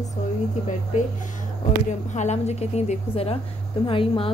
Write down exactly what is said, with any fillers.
सोई हुई थी बेड पे और हाला मुझे कहती हैं देखो ज़रा तुम्हारी माँ